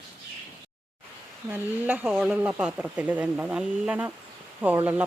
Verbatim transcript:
നല്ല ഹോളുള്ള പാത്രത്തിൽ ഇതുണ്ട്, നല്ലോണം ഹോളുള്ള